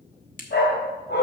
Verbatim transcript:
(no speech)